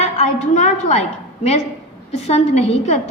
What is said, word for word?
I do not like, मैं पसंद नहीं करती।